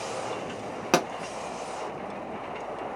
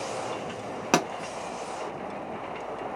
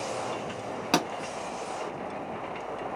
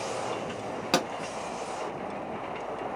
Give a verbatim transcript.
(no speech)